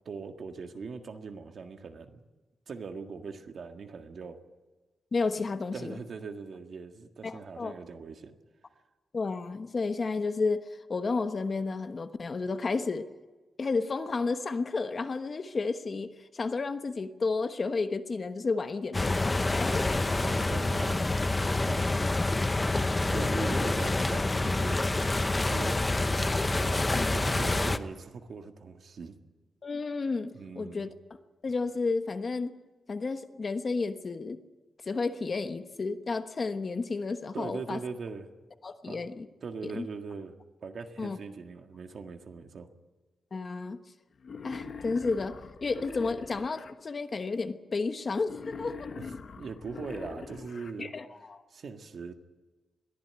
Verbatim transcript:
多多接触，因为装进某项，你可能这个如果被取代，你可能就没有其他东西了。对对对对对，也是，但是好像有点危险。对啊，所以现在就是我跟我身边的很多朋友就都开始开始疯狂的上课，然后就是学习，想说让自己多学会一个技能，就是晚一点的。没做过的东西。嗯，嗯我觉得这就是反正反正人生也只只会体验一次，要趁年轻的时候把对对对对。体验一对对对对对，把该体验的事情体验完，没错没错没错。对啊，哎，真是的，越怎么讲到这边，感觉有点悲伤。也不会啦，就是现实